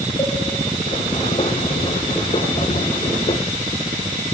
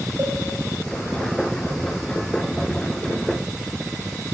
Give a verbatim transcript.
(no speech)